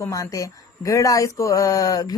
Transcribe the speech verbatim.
मानते हैं। गरुड़ा इसको